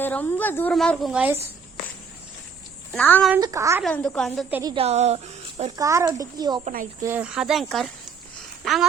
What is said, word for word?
ரொம்ப தூரமாக இருக்கும் கைஸ். நாங்கள் வந்து காரில் வந்து உட்காந்து தெரியுதா, ஒரு காரை டிக்கி ஓப்பன் ஆகிருக்கு, அதான் என் கார். நாங்கள்